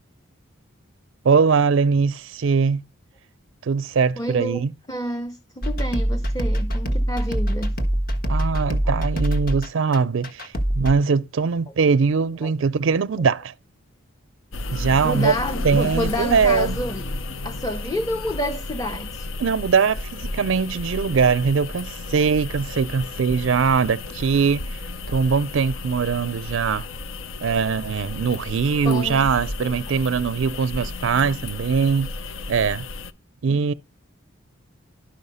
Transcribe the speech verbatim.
Olá, Lenice. Tudo certo Oi, por aí? Lucas, tudo bem? E você? Como que tá a vida? Ah, tá indo, sabe? Mas eu tô num período em que eu tô querendo mudar. Já há um bom Mudar, mu- mudar tempo, no é. caso, a sua vida ou mudar de cidade? Não, mudar fisicamente de lugar, entendeu? Cansei, cansei, cansei já daqui. Tô um bom tempo morando já é, no Rio, Com já os... experimentei morando no Rio com os meus pais também. É.